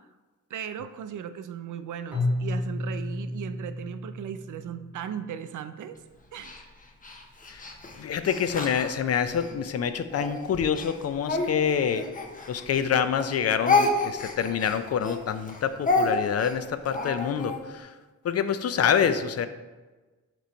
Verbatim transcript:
pero considero que son muy buenos y hacen reír y entretienen porque las historias son tan interesantes. Fíjate que se me, se me, hace, se me ha hecho tan curioso cómo es que los K-dramas llegaron, este, terminaron cobrando tanta popularidad en esta parte del mundo. Porque pues tú sabes, o sea,